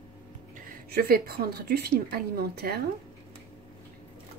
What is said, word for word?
Je vais prendre du film alimentaire.